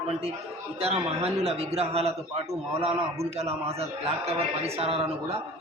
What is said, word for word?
వంటి ఇతర మహనీయుల విగ్రహాలతో పాటు మౌలానా అబుల్ కలాం ఆజాద్ క్లాక్ టవర్ పరిసరాలను కూడా